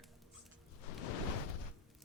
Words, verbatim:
(no speech)